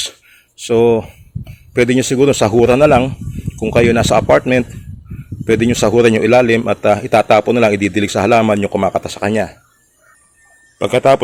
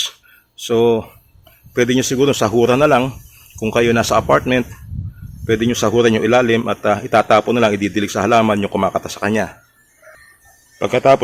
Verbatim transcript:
So, pwede nyo siguro sahuran na lang. Kung kayo nasa apartment, pwede nyo sahuran yung ilalim at uh, itatapon na lang, ididilig sa halaman yung kumakata sa kanya. Pagkatapos